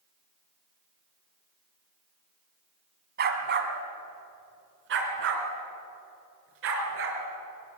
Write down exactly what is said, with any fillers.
(no speech)